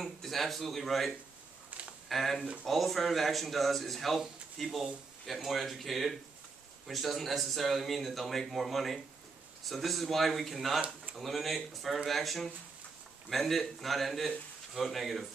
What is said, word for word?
is absolutely right, and all affirmative action does is help people get more educated, which doesn't necessarily mean that they'll make more money. So this is why we cannot eliminate affirmative action. Mend it, not end it. Vote negative.